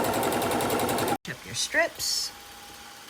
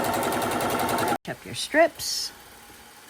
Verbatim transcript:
Up your strips.